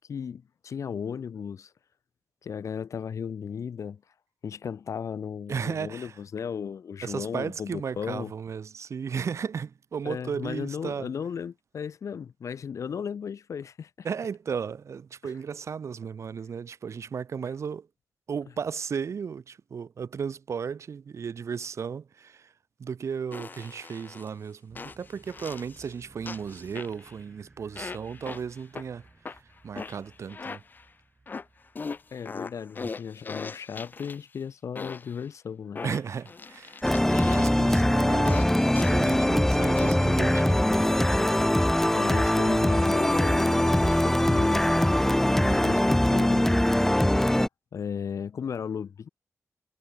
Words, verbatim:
que tinha ônibus, que a galera tava reunida, a gente cantava no, no ônibus, né? O, o Essas João, o partes que Bobopão. marcavam mesmo, sim. O É, mas eu não, eu motorista. não lembro. É isso mesmo. Mas eu não lembro onde foi. É, então, é, tipo, é engraçado as memórias, né? Tipo, a gente marca mais o, o passeio, tipo, o transporte e a diversão do que o que a gente fez lá mesmo, né? Até porque provavelmente se a gente foi em museu, foi em exposição, talvez não tenha marcado tanto, né? É verdade, a gente achava chato e a gente queria só diversão, né? É, como era o Lobinho.